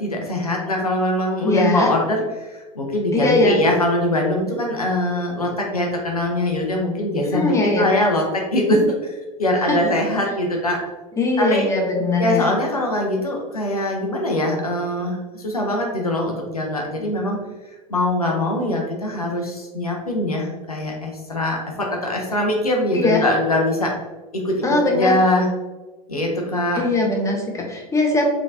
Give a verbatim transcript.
Tidak sehat. Nah, kalau memang udah mau Iya. order, mungkin Iya diganti iya. ya, kalau di Bandung tuh kan, eee, lotek ya terkenalnya, ya udah mungkin geser Mmm, iya dikit lah iya. ya lotek gitu, biar agak sehat gitu, Kak. Iya Tapi, iya, bener ya ya. soalnya kalau kayak gitu, kayak gimana ya, eee, susah banget gitu loh untuk jaga. Jadi memang, mau nggak mau ya kita harus nyiapin ya, kayak ekstra effort atau ekstra mikir gitu, Iya. nggak nggak bisa ikut-ikut Heeh, aja, bener. gitu, Kak. Iya, bener sih, Kak. Iya, siap.